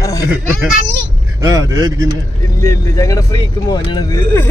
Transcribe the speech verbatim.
ആ ഞങ്ങളുടെ ഫ്രീക്ക് മോനാണത്.